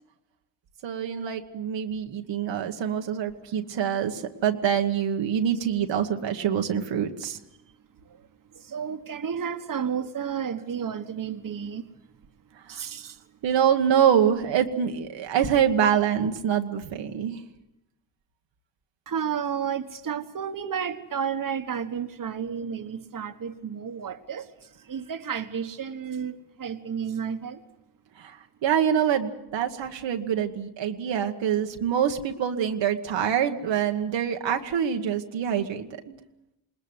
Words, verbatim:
So in like maybe eating uh, samosas or pizzas, but then you you need to eat also vegetables and fruits. So can I have samosa every alternate day? You know, no, it I say balance, not buffet. Oh, it's tough for me, but alright, I can try. Maybe start with more water. Is that hydration helping in my health? Yeah, you know what? That's actually a good ide- idea because most people think they're tired when they're actually just dehydrated.